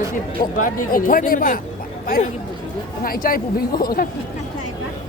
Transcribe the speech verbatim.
Body gini. Pwede ba? Mga ichay po bigo.